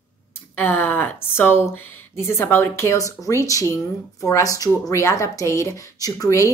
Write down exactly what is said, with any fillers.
Uh, so this is about chaos reaching for us to readaptate, to create